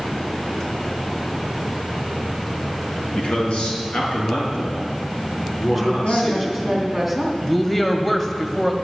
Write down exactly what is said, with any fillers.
Because after nightfall, you will have six. You'll hear worse before